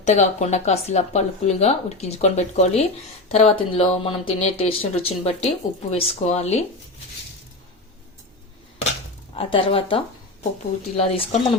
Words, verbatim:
కాకుండా కాస్త పలుకులుగా ఉడికించుకొని పెట్టుకోవాలి. తర్వాత ఇందులో మనం తినే టేస్ట్ రుచిని బట్టి ఉప్పు వేసుకోవాలి. ఆ తర్వాత పప్పు ఇలా తీసుకొని మనం